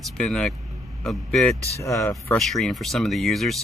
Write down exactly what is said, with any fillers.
It's been a, a bit uh, frustrating for some of the users.